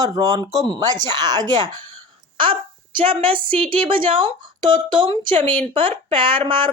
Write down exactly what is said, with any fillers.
और रॉन को मजा आ गया। अब जब मैं सीटी बजाऊं तो तुम जमीन पर पैर मार